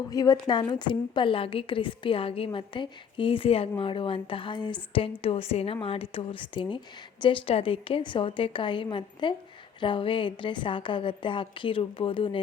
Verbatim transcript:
ಇವತ್ತು ನಾನು ಸಿಂಪಲ್ಲಾಗಿ ಕ್ರಿಸ್ಪಿಯಾಗಿ ಮತ್ತು ಈಸಿಯಾಗಿ ಮಾಡುವಂತಹ ಇನ್ಸ್ಟೆಂಟ್ ದೋಸೆನ ಮಾಡಿ ತೋರಿಸ್ತೀನಿ. ಜಸ್ಟ್ ಅದಕ್ಕೆ ಸೌತೆಕಾಯಿ ಮತ್ತು ರವೆ ಇದ್ದರೆ ಸಾಕಾಗುತ್ತೆ. ಅಕ್ಕಿ ರುಬ್ಬೋದು,